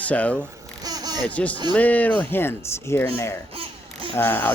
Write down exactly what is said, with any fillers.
So it's just little hints here and there. Uh, I'll